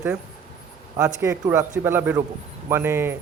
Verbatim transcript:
আজকে একটু রাত্রিবেলা বেরোবো, মানে